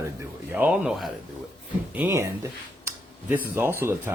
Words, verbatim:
to do it. Y'all know how to do it. And this is also the time